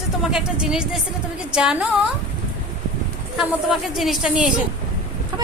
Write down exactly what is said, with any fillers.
তোমাকে একটা জিনিস দিয়েছিল, তুমি কি জানো? থামো, তোমাকে জিনিসটা নিয়ে এসে